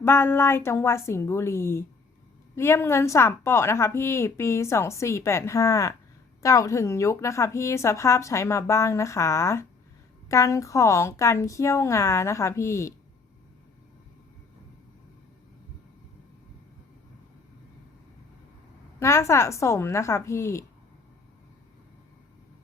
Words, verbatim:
บ้านไร่จังหวัดสิงห์บุรีเลี่ยมเงินสามเปาะนะคะพี่ปีสองสี่แปดห้าเก่าถึงยุคนะคะพี่สภาพใช้มาบ้างนะคะกันของกันเขี้ยวงานะคะพี่น่าสะสมนะคะพี่